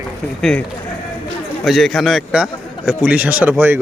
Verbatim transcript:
ওই যে এখানেও একটা পুলিশ আসার ভয়ে